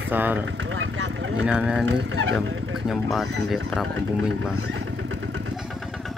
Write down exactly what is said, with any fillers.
សារនេះណានេះខ្ញុំខ្ញុំបាទជំរាបប្រាប់អំពុំវិញបាទ